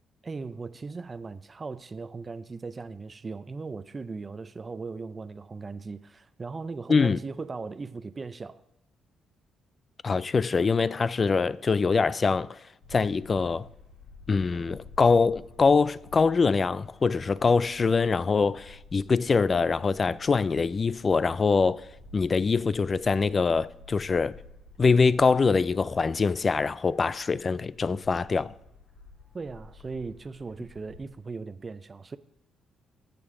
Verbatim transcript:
哎，我其实还蛮好奇那个烘干机在家里面使用，因为我去旅游的时候，我有用过那个烘干机，然后那个烘干嗯，机会把我的衣服给变小。啊，确实，因为它是就有点像在一个嗯高高高热量或者是高室温，然后一个劲儿的，然后再转你的衣服，然后你的衣服就是在那个就是微微高热的一个环境下，然后把水分给蒸发掉。对呀，所以就是我就觉得衣服会有点变小，所以